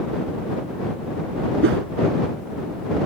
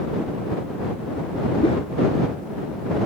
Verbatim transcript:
(no speech)